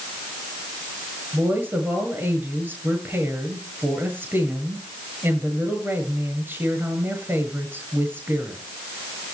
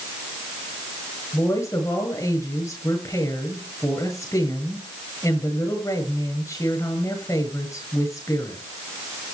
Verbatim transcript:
Boys of all ages were paired for a spin, and the little red men cheered on their favorites with spirit.